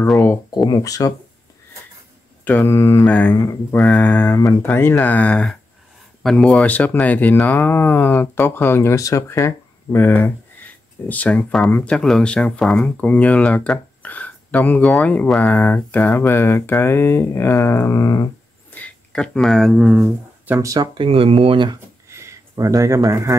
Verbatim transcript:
rồ của một shop trên mạng và mình thấy là mình mua ở shop này thì nó tốt hơn những shop khác về sản phẩm, chất lượng sản phẩm cũng như là cách đóng gói và cả về cái uh, cách mà chăm sóc cái người mua nha. Và đây các bạn, hai